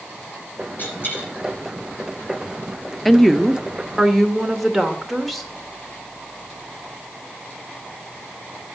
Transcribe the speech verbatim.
And you? Are you one of the doctors?